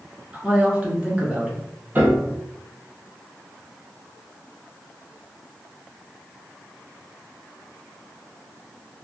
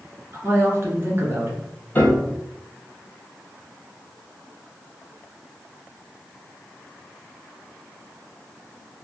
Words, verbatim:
I often think about it.